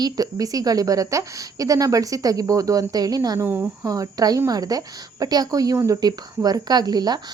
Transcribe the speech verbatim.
Heat ಬಿಸಿ ಗಾಳಿ ಬರುತ್ತೆ, ಇದನ್ನು ಬಳಸಿ ತೆಗಿಬೋದು ಅಂತೇಳಿ ನಾನು ಟ್ರೈ ಮಾಡಿದೆ. ಬಟ್ ಯಾಕೋ ಈ ಒಂದು ಟಿಪ್ ವರ್ಕ್ ಆಗಲಿಲ್ಲ.